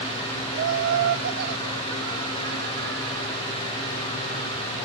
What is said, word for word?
(no speech)